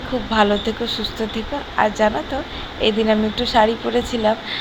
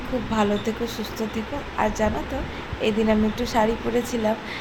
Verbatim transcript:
খুব ভালো থেকো, সুস্থ থেকো। আর জানো তো, এই দিন আমি একটু শাড়ি পরেছিলাম,